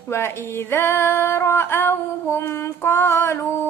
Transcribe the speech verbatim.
وإذا رأوهم قالوا